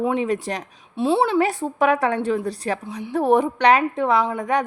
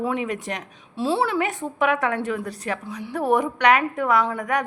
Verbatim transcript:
ஊனி வச்சேன். மூணுமே சூப்பராக தழைஞ்சி வந்துருச்சு. அப்போ வந்து ஒரு பிளான்ட்டு வாங்கினது